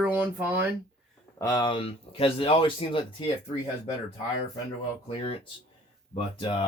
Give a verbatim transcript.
on fine. Um, because it always seems like the T F three has better tire fender well clearance. But, uh,